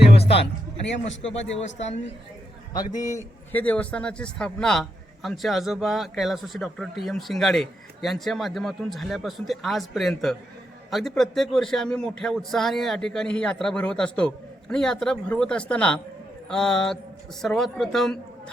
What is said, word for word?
देवस्थान आणि या म्हस्कोबा देवस्थान अगदी हे देवस्थानाची स्थापना आमचे आजोबा कैलासवासी डॉक्टर टी एम शिंगाडे यांच्या माध्यमातून झाल्यापासून ते आजपर्यंत अगदी प्रत्येक वर्षी आम्ही मोठ्या उत्साहाने या ठिकाणी ही यात्रा भरवत असतो आणि यात्रा भरवत असताना सर्वात प्रथम